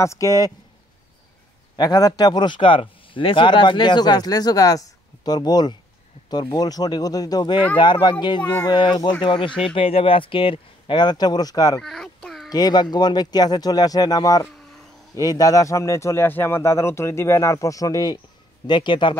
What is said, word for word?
আজকে এক হাজার টাকা পুরস্কার। লেসু গাছ লেসু গাছ লেসু গাছ তোর বল তোর বল সঠিক উত্তর দিতে হবে। যার ভাগ্যে বলতে পারবে সেই পেয়ে যাবে আজকের এক হাজার টাকা পুরস্কার। কে ভাগ্যবান ব্যক্তি আছে চলে আসেন আমার এই দাদার সামনে চলে আসে, আমার দাদার উত্তর দিবেন আর প্রশ্নটি দেখে তার